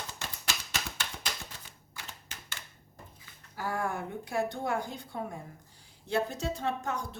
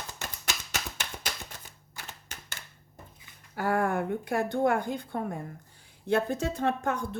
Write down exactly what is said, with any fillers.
Ah, le cadeau arrive quand même. Il y a peut-être un pardon.